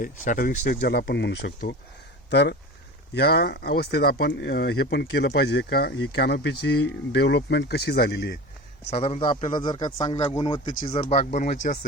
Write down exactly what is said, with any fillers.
शॅटरिंग stage ज्याला आपण म्हणू शकतो. तर या अवस्थेत आपण हे पण केलं पाहिजे का ही कॅनोपीची डेव्हलपमेंट कशी झालेली आहे. साधारणतः आपल्याला जर का चांगल्या गुणवत्तेची जर बाग बनवायची असेल